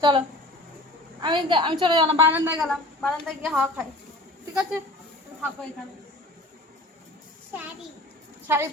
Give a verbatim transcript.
চলো আমি আমি চলে গেলাম, বারান্দায় গেলাম, বারান্দায় গিয়ে হাওয়া খাই। ঠিক আছে, থাকো এখানে। শাড়ি শাড়ি